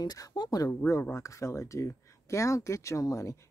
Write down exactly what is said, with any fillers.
What would a real Rockefeller do? Gal, get your money.